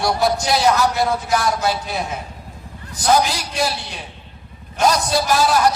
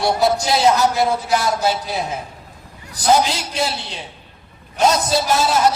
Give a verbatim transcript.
जो बच्चे यहाँ बेरोजगार बैठे हैं, सभी के लिए दस से बारह